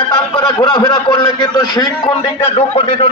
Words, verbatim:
তারপরে ঘোরাফেরা করলে কিন্তু শিখ কোন দিকটা ডুব